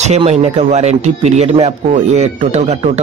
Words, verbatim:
छः महीने के वारंटी पीरियड में आपको ये टोटल का टोटल